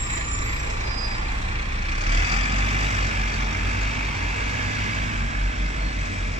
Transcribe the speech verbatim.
(no speech)